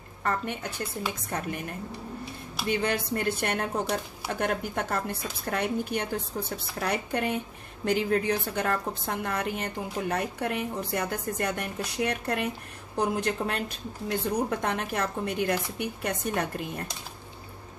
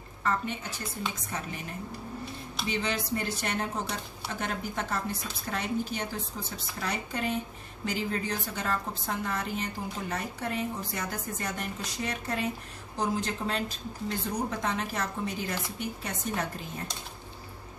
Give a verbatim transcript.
आपने अच्छे से मिक्स कर लेना है। व्यूअर्स, मेरे चैनल को अगर अगर अभी तक आपने सब्सक्राइब नहीं किया तो इसको सब्सक्राइब करें। मेरी वीडियोस अगर आपको पसंद आ रही हैं तो उनको लाइक करें और ज़्यादा से ज़्यादा इनको शेयर करें और मुझे कमेंट में ज़रूर बताना कि आपको मेरी रेसिपी कैसी लग रही है।